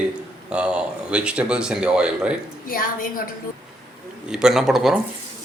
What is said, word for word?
uh, vegetables in the oil, right? Yeah, we got to do. இப்போ என்ன போட போறோம்?